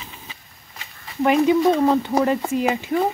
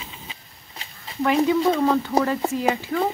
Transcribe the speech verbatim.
वۄنۍ دِمہٕ بہٕ یِمَن تھوڑا ژیٹھ ہیوٗ